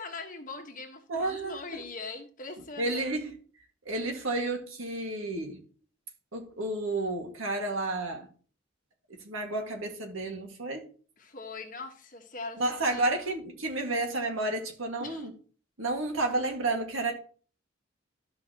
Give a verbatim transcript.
personagem bom de Game of Thrones morria. Impressionante. Ele, ele foi o que... O, o cara lá esmagou a cabeça dele, não foi? Foi, nossa senhora. Nossa, agora que, que me veio essa memória, tipo, eu não, não tava lembrando que era